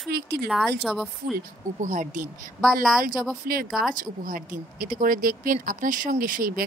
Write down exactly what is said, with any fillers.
একটি লাল জবা ফুল উপহার দিন বা লাল জবা ফুলের গাছ উপহার দিন। এতে করে দেখবেন আপনার সঙ্গে সেই